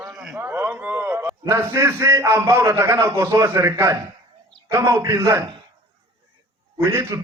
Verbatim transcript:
Na sisi ambao tunatakana kukosoa serikali kama upinzani, we need to